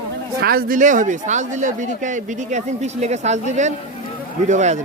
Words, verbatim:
সাজ দিলে হবে, সাজ দিলে বিডি বিডি ক্যাচিং ফিশ লেগে সাজ দিবেন, ভিডিও পাওয়া যাবে।